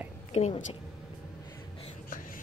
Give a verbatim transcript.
Give me one second.